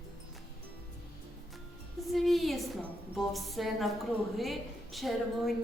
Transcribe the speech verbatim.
Звісно, бо все навкруги червоніє.